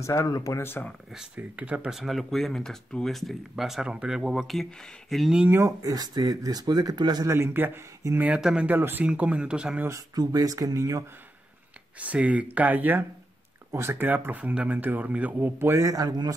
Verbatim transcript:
o lo pones a este, que otra persona lo cuide mientras tú este, vas a romper el huevo aquí. El niño, este, después de que tú le haces la limpia, inmediatamente a los cinco minutos, amigos, tú ves que el niño se calla o se queda profundamente dormido, o puede algunos